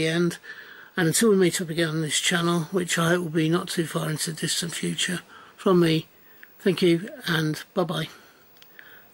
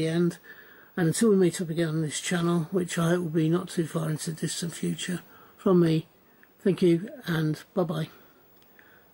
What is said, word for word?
the end. And until we meet up again on this channel, which I hope will be not too far into the distant future, from me, thank you and bye bye.